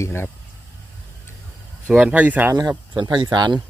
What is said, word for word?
นะครับส่วนภาคอีสานนะครับส่วนภาคอีสาน